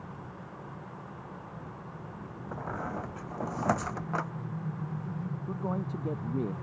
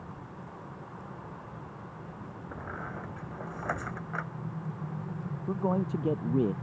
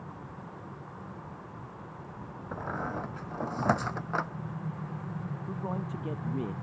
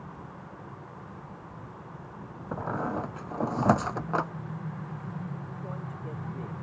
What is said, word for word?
We're going to get rid